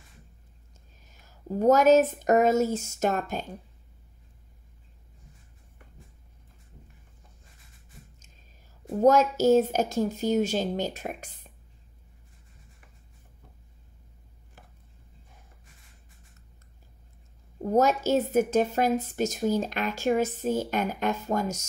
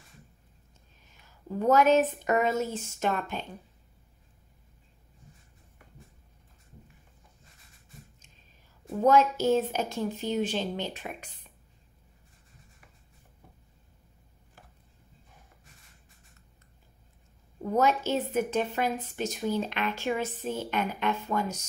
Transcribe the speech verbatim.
What is early stopping? What is a confusion matrix? What is the difference between accuracy and F one